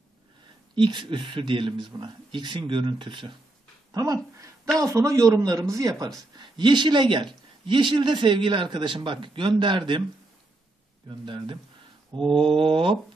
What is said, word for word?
X üssü diyelim biz buna. X'in görüntüsü. Tamam. Daha sonra yorumlarımızı yaparız. Yeşile gel. Yeşilde sevgili arkadaşım bak gönderdim. Gönderdim. Hop.